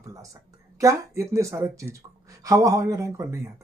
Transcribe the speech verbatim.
ला सकते हैं। क्या इतने सारे चीज को हवा हवा में रैंक पर नहीं आता।